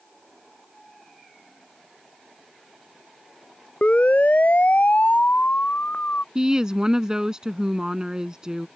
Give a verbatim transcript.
He is one of those to whom honor is due.